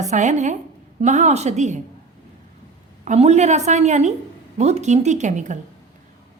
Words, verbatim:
रसायन है, महाऔषधि है। अमूल्य रसायन यानी बहुत कीमती केमिकल।